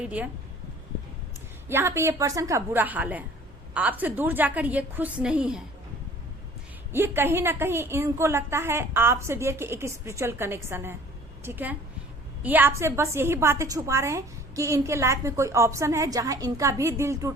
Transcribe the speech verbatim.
यहाँ पे ये पर्सन का बुरा हाल है, आपसे दूर जाकर ये खुश नहीं है। ये कहीं ना कहीं इनको लगता है आपसे देर के एक स्पिरिचुअल कनेक्शन है, ठीक है। ये आपसे बस यही बातें छुपा रहे हैं कि इनके लाइफ में कोई ऑप्शन है जहां इनका भी दिल टूट